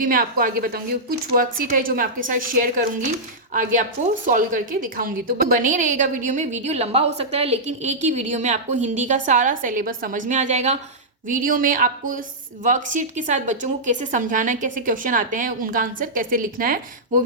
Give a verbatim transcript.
मैं आपको आगे बताऊंगी। कुछ वर्कशीट है जो मैं आपके साथ शेयर करूंगी, आगे आपको सॉल्व करके दिखाऊंगी। तो बने रहेगा वीडियो में। वीडियो लंबा हो सकता है लेकिन एक ही वीडियो में आपको हिंदी का सारा सिलेबस समझ में आ जाएगा। वीडियो में आपको वर्कशीट के साथ बच्चों को कैसे समझाना है, कैसे क्वेश्चन आते हैं, उनका आंसर कैसे लिखना है, वो